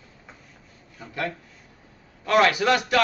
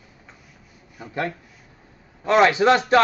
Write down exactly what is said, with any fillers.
Okay. All right, so that's done.